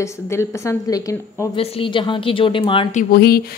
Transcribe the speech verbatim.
दिल पसंद, लेकिन ऑब्वियसली जहाँ की जो डिमांड थी वही